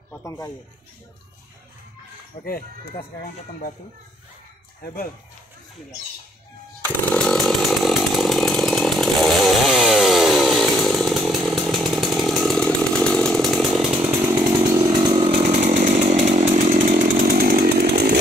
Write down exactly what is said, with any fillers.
potong kayu. Oke, kita sekarang potong batu. Hebel. Bismillah.